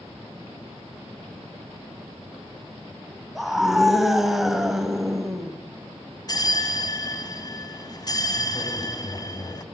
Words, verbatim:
(no speech)